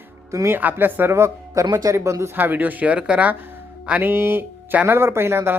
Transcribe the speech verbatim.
तुम्ही आपल्या सर्व कर्मचारी बंधूस हा व्हिडिओ शेअर करा आणि चॅनलवर पहिल्यांदा